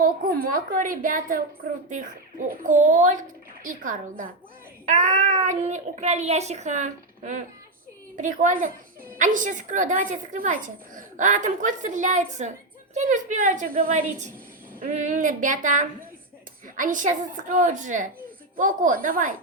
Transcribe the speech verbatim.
Оку-моку, ребята, крутых. Кольт и Карл, да. А, они украли ящика. Прикольно. Они сейчас откроют, давайте открывайте. А, там кот стреляется. Я не успела что говорить. М-м, ребята, они сейчас откроют же. Коко, давай.